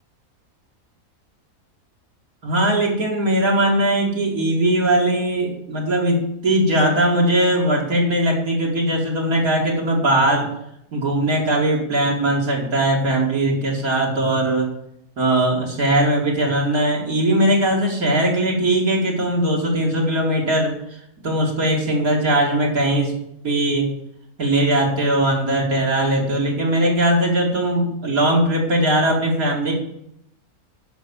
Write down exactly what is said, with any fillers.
हाँ, लेकिन मेरा मानना है कि ईवी वाले मतलब इतनी ज्यादा मुझे वर्थ इट नहीं लगती, क्योंकि जैसे तुमने कहा कि तुम्हें बाहर घूमने का भी प्लान बन सकता है फैमिली के साथ, और अ, शहर में भी चलाना है। ईवी मेरे ख्याल से शहर के लिए ठीक है कि तुम दो सौ तीन सौ किलोमीटर तुम उसको एक सिंगल चार्ज में कहीं भी ले जाते हो, अंदर ठहरा लेते हो। लेकिन मेरे ख्याल से जब तुम लॉन्ग ट्रिप पे जा रहे हो अपनी फैमिली